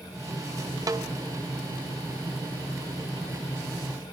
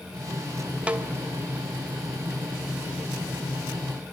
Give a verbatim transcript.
(no speech)